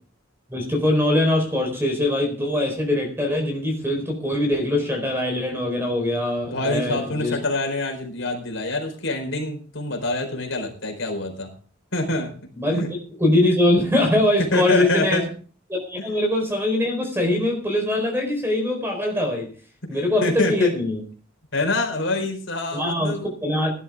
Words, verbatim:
Christopher Nolan और Scorsese भाई, दो ऐसे डायरेक्टर है जिनकी फिल्म तो कोई भी देख लो, शटर आइलैंड वगैरह हो गया भाई है साहब, तुमने जिस शटर आइलैंड आज याद दिलाया यार, उसकी एंडिंग तुम बताओ यार, तुम्हें क्या लगता है क्या हुआ था? भाई मुझे खुद ही नहीं समझ में आया भाई, स्कॉर्सेसे ने ना, मेरे को समझ नहीं आया वो सही में पुलिस वाला था कि सही में वो पागल था भाई, मेरे को अभी तक क्लियर नहीं है। है ना भाई साहब, हाँ उसको मतलब। बना